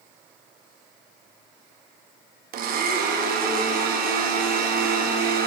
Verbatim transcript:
(no speech)